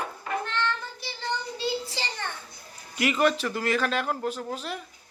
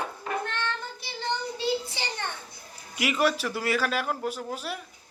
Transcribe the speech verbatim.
মা আমাকে রং দিচ্ছে না। কি করছো তুমি এখানে এখন বসে বসে?